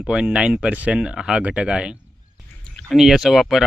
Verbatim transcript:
point nine percent हा घटक आहे आणि याचा वापर